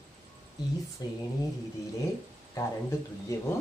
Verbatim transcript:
ഈ ശ്രേണി രീതിയിലെ കറണ്ട് തുല്യവും